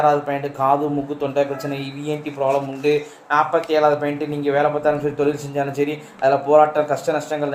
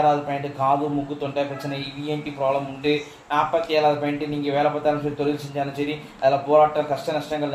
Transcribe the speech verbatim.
ஏழாவது பாயிண்ட் காது மூக்கு தொண்டை பிரச்சனை, இவிஎன்டி ப்ராப்ளம் உண்டு. நாற்பத்தி ஏழாவது பாயிண்ட் நீங்கள் வேலை பார்த்தாலும் சரி, தொழில் செஞ்சாலும் சரி, அதில் போராட்டம், கஷ்ட நஷ்டங்கள்